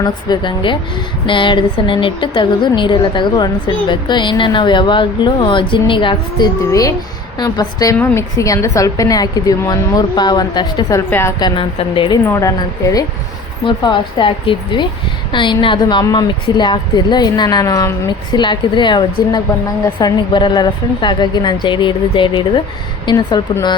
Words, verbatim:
ಒಣಗಿಸ್ಬೇಕು. ಹಂಗೆ ಎರಡು ದಿವಸ ನೆನೆಟ್ಟು ತೆಗೆದು ನೀರೆಲ್ಲ ತೆಗೆದು ಒಣಗಿಸಿಡ್ಬೇಕು. ಇನ್ನು ನಾವು ಯಾವಾಗಲೂ ಜಿನ್ನಿಗೆ ಹಾಕ್ಸ್ತಿದ್ವಿ. ಫಸ್ಟ್ ಟೈಮು ಮಿಕ್ಸಿಗೆ ಅಂದರೆ ಸ್ವಲ್ಪನೇ ಹಾಕಿದ್ವಿ, ಒಂದು ಮೂರು ಪಾವು ಅಂತ ಅಷ್ಟೇ, ಸ್ವಲ್ಪ ಹಾಕೋಣ ಅಂತಂದೇಳಿ ನೋಡೋಣ ಅಂಥೇಳಿ ಮೂರು ಪಾವು ಅಷ್ಟೇ ಹಾಕಿದ್ವಿ. ಇನ್ನು ಅದು ಅಮ್ಮ ಮಿಕ್ಸಿಲೇ ಹಾಕ್ತಿದ್ಲು. ಇನ್ನು ನಾನು ಮಿಕ್ಸಿಲಿ ಹಾಕಿದರೆ ಜಿನ್ನಾಗಿ ಬಂದಂಗೆ ಸಣ್ಣಗೆ ಬರಲ್ಲ ಫ್ರೆಂಡ್ಸ್. ಹಾಗಾಗಿ ನಾನು ಜೈಡಿ ಹಿಡಿದು ಜೈಡಿ ಹಿಡಿದು ಇನ್ನು ಸ್ವಲ್ಪ